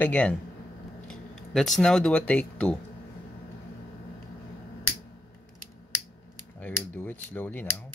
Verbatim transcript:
again. Let's now do a take two. I will do it slowly now.